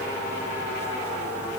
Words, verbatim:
(no speech)